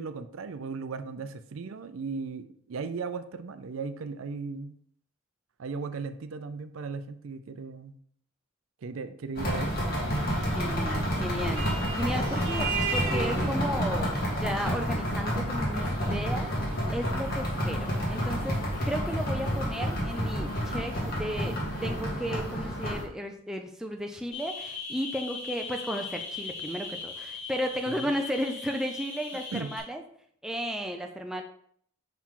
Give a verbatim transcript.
lo contrario, pues es un lugar donde hace frío y, y hay aguas termales, y hay, cal- hay, hay agua calentita también para la gente que quiere, quiere, quiere ir a eso. Genial, genial. Genial porque, porque es como ya organizando como mis ideas, es lo que espero. Entonces, creo que lo voy a poner en mi check de tengo que conocer el, el sur de Chile y tengo que, pues, conocer Chile primero que todo, pero tengo que conocer el sur de Chile y las termales, eh, las termales